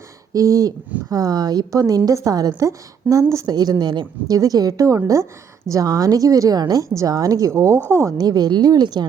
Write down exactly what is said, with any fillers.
ഈ ഇപ്പോൾ നിൻ്റെ സ്ഥാനത്ത് നന്ദു ഇരുന്നേനെ. ഇത് കേട്ടുകൊണ്ട് ജാനകി വരികയാണ്. ജാനകി, ഓഹോ നീ വെല്ലുവിളിക്കുകയാണ്.